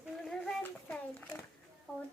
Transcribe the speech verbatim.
Bunu ben saydım.